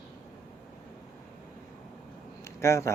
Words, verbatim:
các